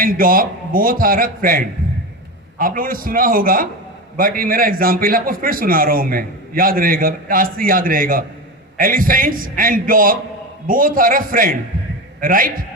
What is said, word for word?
And dog both are a friend. आप लोगों ने सुना होगा, बट ये मेरा एग्जाम्पल आपको फिर सुना रहा हूँ मैं, याद रहेगा, आज से याद रहेगा। Elephants and dog both are a friend, right?